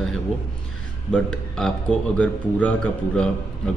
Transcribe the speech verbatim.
है वो, बट आपको अगर पूरा का पूरा